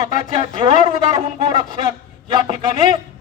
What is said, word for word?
स्वतःच्या जीवावर उदार होऊन गोरक्षक या ठिकाणी